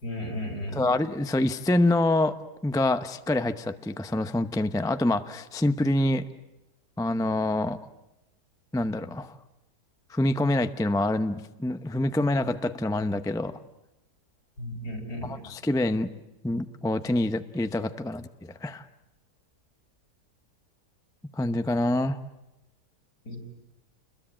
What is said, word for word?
うんそう、あれ、そう、一線のがしっかり入ってたっていうか、その尊敬みたいな。あと、まあ、シンプルに、あのーなんだろう。踏み込めないっていうのもあるん、踏み込めなかったっていうのもあるんだけど、うんうんうんうん。本当スケベンを手に入れ入れたかったかなっていう感じかな。